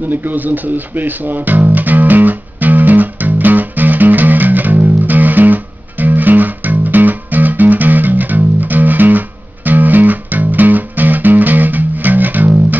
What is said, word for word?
Then it goes into this bass line.